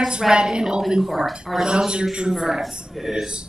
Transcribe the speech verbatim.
read in open court. Are those your true verdicts? It is.